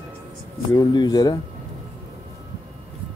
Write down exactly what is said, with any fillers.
Görüldüğü üzere